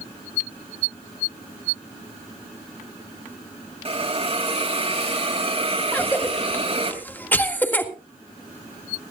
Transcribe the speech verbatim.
(no speech)